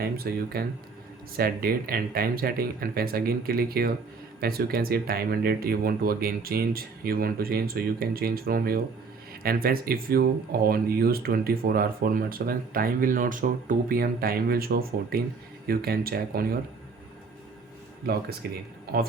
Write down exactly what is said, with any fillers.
time, so you can set date and time setting, and once again click here. Once you can see time and date, you want to again change, you want to change, so you can change from here. And once if you on use twenty-four hour format, so when time will not show two p m, time will show fourteen, you can check on your lock screen. Of